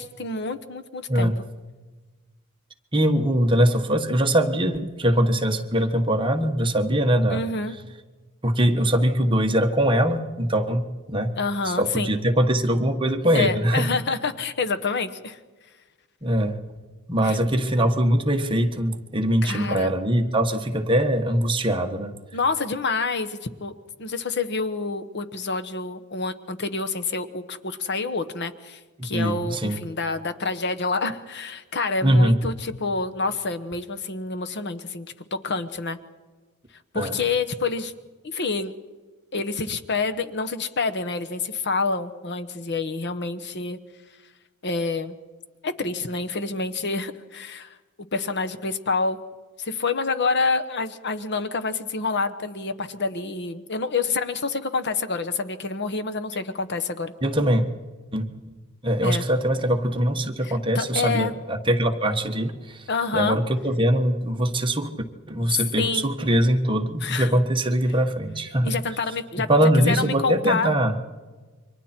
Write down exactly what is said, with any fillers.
tem muito, muito, muito tempo. É. E o, o The Last of Us, eu já sabia que ia acontecer nessa primeira temporada, já sabia, né, da, Uhum. porque eu sabia que o dois era com ela, então, né, Aham, só podia sim. ter acontecido alguma coisa com ele, É. né? Exatamente. É. Mas aquele final foi muito bem feito, ele mentindo pra Cara, ela ali e tal, você fica até angustiado, né? nossa, demais. E, tipo, não sei se você viu o, o episódio o an- anterior, sem ser o, o último que saiu, o outro, né? Que é Vi, o, enfim, sim. da, da tragédia lá. Cara, é muito, Uhum. tipo, nossa, é mesmo assim, emocionante, assim, tipo, tocante, né? É. Porque, tipo, eles, enfim, eles se despedem, não se despedem, né? Eles nem se falam antes, e aí realmente é, é triste, né? Infelizmente, o personagem principal se foi, mas agora a, a dinâmica vai se desenrolar dali, a partir dali. Eu, não, eu sinceramente não sei o que acontece agora. Eu já sabia que ele morria, mas eu não sei o que acontece agora. Eu também. É, eu acho que isso é É, até mais legal, porque eu também não sei o que tá- acontece, eu sabia é, até aquela parte ali, e agora o aham, que eu tô vendo, eu vou ser surpre... vou ser pego de sim. surpresa em tudo o que acontecer daqui pra frente. E já tentaram me, E já, já falando quiseram nisso, eu me vou até contar. tentar.